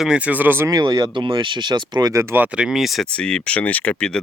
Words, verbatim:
Пшениці зрозуміло, я думаю, що зараз пройде два-три місяці і пшеничка піде